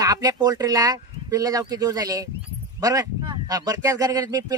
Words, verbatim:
आपल्या पोल्ट्रीला पिल्ल जाऊ किती दिवस झाले बरोबर. बरं त्याच घरी मी